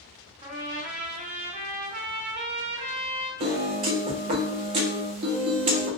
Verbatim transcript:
(no speech)